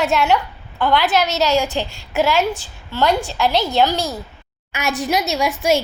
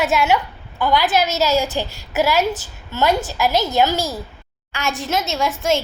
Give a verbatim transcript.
મજાનો અવાજ આવી રહ્યો છે, ક્રંચ, મંચ અને યમ્મી. આજનો દિવસ તો